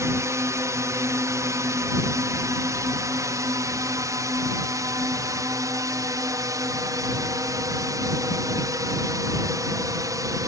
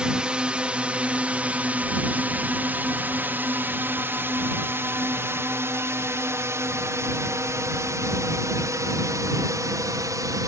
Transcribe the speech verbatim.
(no speech)